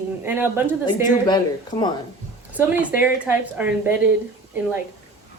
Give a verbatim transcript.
And a bunch of the like, stereotypes. Do better. Come on. So many stereotypes are embedded in, like,